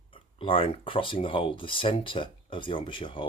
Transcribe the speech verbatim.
line crossing the hole, the centre of the embouchure hole.